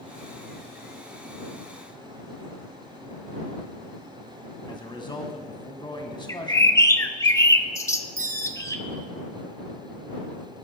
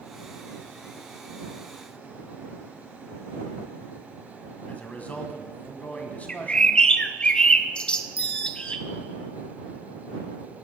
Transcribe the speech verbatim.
As a result of the foregoing discussion,